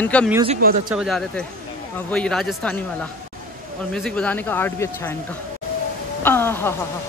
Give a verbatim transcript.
इनका म्यूज़िक बहुत अच्छा बजा रहे थे, वही राजस्थानी वाला, और म्यूज़िक बजाने का आर्ट भी अच्छा है इनका। आ हा हा हा